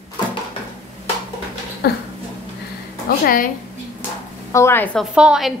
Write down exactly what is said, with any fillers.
Okay. Alright, so four and